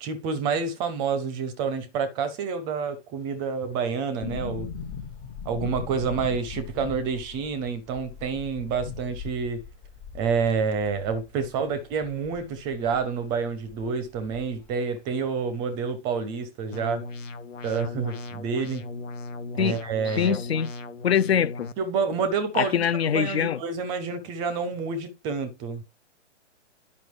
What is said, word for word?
Tipo, os mais famosos de restaurante pra cá seria o da comida baiana, né? Ou alguma coisa mais típica nordestina. Então tem bastante. É, o pessoal daqui é muito chegado no Baião de Dois também. Tem, tem o modelo paulista já dele. Sim, sim, sim. Por exemplo, E o, ba- o modelo aqui na paulista minha do Baião de região, Dois eu imagino que já não mude tanto.